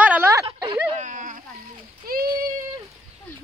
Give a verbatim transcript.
เอารถ